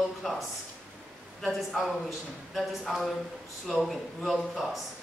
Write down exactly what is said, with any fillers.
World class. That is our vision. That is our slogan, world class.